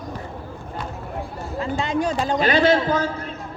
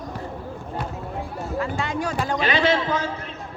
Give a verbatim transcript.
Tandaan nyo, dalawa lang. eleven point